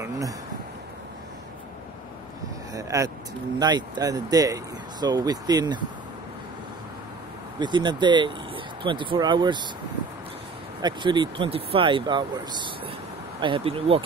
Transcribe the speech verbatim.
at night and day. So within within a day, twenty-four hours, actually twenty-five hours, I have been walking